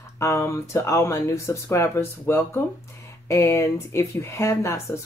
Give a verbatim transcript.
Um, to all my new subscribers, welcome. And if you have not subscribed,